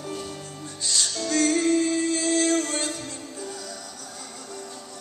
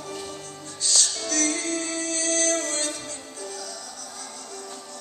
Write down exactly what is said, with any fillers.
(no speech)